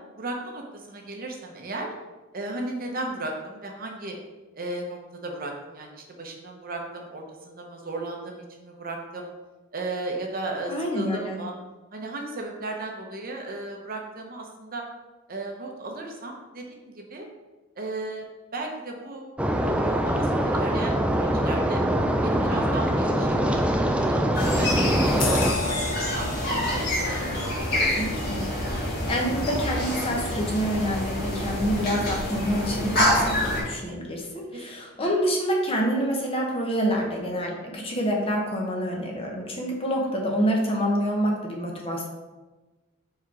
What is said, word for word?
bırakma noktasına gelirsem eğer, eee, hani, neden bıraktım ve hangi, eee, noktada bıraktım? Yani, işte, başında mı bıraktım, ortasında mı, zorlandığım için mi bıraktım, eee, ya da, eee, Aynen sıkıldım öyle. mı? Hani, hangi sebeplerden dolayı, eee, bıraktığımı aslında, eee, not alırsam dediğim gibi, eee, belki de bu, ııı, daha sonra ilerleyen süreçlerde beni biraz daha iyi bir şekilde, eee, motive Yani, burada kendini sen sürecini yönlendirmek, kendini biraz rahatlaman için düşünebilirsin. Onun dışında kendini mesela projelerde genellikle küçük hedefler koymanı öneriyorum. Çünkü bu noktada onları tamamlıyor olmak da bir motivasyon